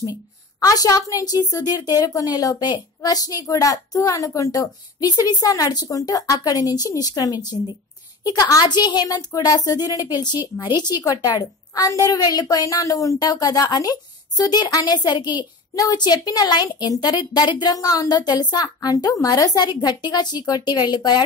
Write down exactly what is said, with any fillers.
లక్ష్మి. ఆ షాక్ నుంచి సుధీర్ తేరుకునే లోపే వర్షిణి కూడా తూ అనుకుంటూ విసివిసా నడుచుకుంటూ అక్కడి నుంచి నిష్క్రమించింది. ఇక ఆర్జే హేమంత్ కూడా సుధీర్ని పిలిచి మరీ చీకొట్టాడు. అందరూ వెళ్లిపోయినా నువ్వు ఉంటావు కదా అని సుధీర్ అనేసరికి నువ్వు చెప్పిన లైన్ ఎంత దరిద్రంగా ఉందో తెలుసా అంటూ మరోసారి గట్టిగా చీకొట్టి వెళ్లిపోయాడు